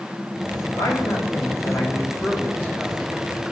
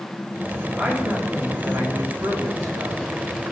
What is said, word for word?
I do not think that I am referring to God.